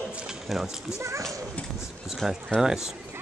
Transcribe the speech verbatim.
You know, it's, it's, it's kind of, kind of nice.